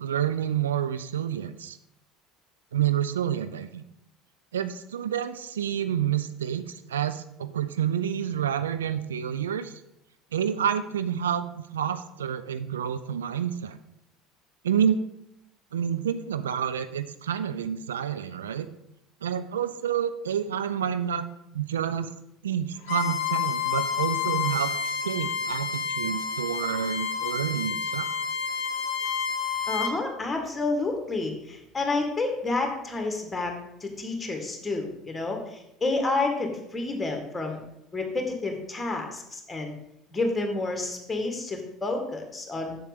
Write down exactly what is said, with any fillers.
learning more resilience. I mean, resilient, I mean. If students see mistakes as opportunities rather than failures, A I could help foster a growth mindset. I mean, I mean, thinking about it, it's kind of exciting, right? And also, A I might not just teach content, but also help shape attitudes toward learning itself. Uh-huh, absolutely. And I think that ties back to teachers too, you know. A I could free them from repetitive tasks and give them more space to focus on